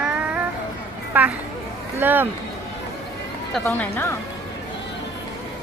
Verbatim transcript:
ไปเริ่มจากตรงไหนเนาะ